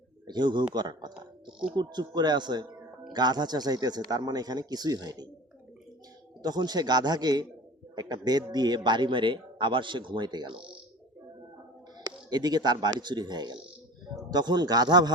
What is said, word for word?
ঘেউ ঘেউ করার কথা। তো কুকুর চুপ করে আছে, গাধা চেঁচাইতেছে, তার মানে এখানে কিছুই হয়নি। তখন সে গাধাকে একটা বেত দিয়ে বাড়ি মেরে আবার সে ঘুমাইতে গেল। এদিকে তার বাড়ি চুরি হয়ে গেল। তখন গাধা